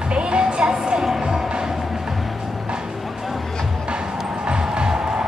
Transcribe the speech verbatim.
Beta testing.